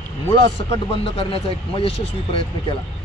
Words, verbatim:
मुळासकट बंद करण्याचा एक यशस्वी प्रयत्न केला.